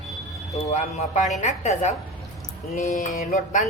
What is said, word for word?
તો આમાં પાણી નાખતા જાવ ને લોટ બાંધ